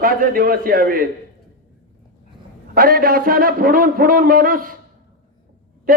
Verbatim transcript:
दुःखाचे दिवस यावेत. अरे डासानं फुडून फुडून माणूस